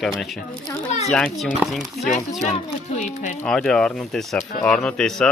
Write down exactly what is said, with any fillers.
Tiang, tiang, tiang, tiang, tiang. Haydi Arnold Esaf. Arnold Esaf.